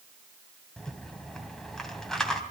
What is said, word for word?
(no speech)